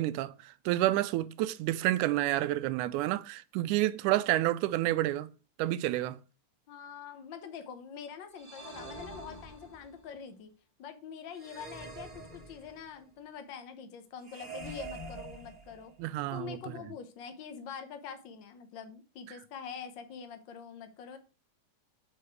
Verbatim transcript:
नहीं था। तो इस बार मैं सोच कुछ डिफरेंट करना है यार, अगर करना है तो, है ना, क्योंकि थोड़ा स्टैंड आउट तो करना ही पड़ेगा, तभी चलेगा। हाँ मतलब देखो मेरा ना सिंपल सा था, मतलब मैं बहुत टाइम से प्लान तो कर रही थी, बट मेरा ये वाला है कि यार कुछ कुछ चीजें ना, तुम्हें बताया ना टीचर्स का, उनको लगता है कि ये मत करो वो मत करो। तो हाँ वो मेरे को तो वो है। पूछना है कि इस बार का क्या सीन है, मतलब टीचर्स का है ऐसा कि ये मत करो वो मत करो।